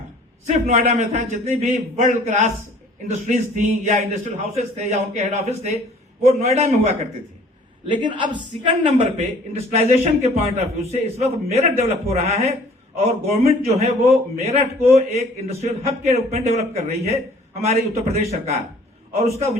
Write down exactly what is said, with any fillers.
सिर्फ नोएडा में था, जितनी भी वर्ल्ड क्लास इंडस्ट्रीज थी या इंडस्ट्रियल हाउसेस थे या उनके हेड ऑफिस थे, वो नोएडा में हुआ करते थे। लेकिन अब सेकंड नंबर पे इंडस्ट्रियलाइजेशन के पॉइंट ऑफ व्यू से इस वक्त मेरठ डेवलप हो रहा है और गवर्नमेंट जो है वो मेरठ को एक इंडस्ट्रियल हब के रूप में डेवलप कर रही है, हमारी उत्तर प्रदेश सरकार, और उसका